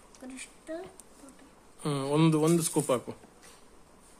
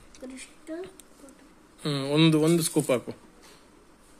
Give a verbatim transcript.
ಹ್ಮ್ ಒಂದು ಒಂದು ಸ್ಕೂಪ್ ಹಾಕು.